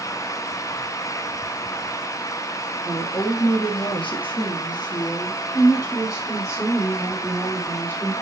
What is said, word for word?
Our old mother knows it too, Monsieur, and it was concerning that long attachment